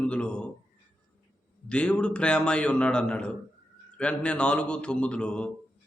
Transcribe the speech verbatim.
తొమ్మిదిలో దేవుడు ప్రేమ అయి ఉన్నాడు అన్నాడు. వెంటనే నాలుగు తొమ్మిదిలో